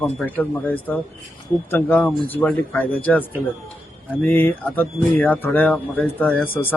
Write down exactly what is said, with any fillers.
compactor म्हाका दिसता खूब तांकां म्युन्सिपालिटीक फायद्याचे आसतले आनी आतां तुमी ह्या थोड्या म्हाका दिसता ह्या स